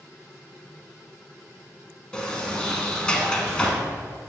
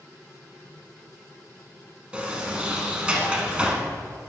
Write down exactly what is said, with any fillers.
(no speech)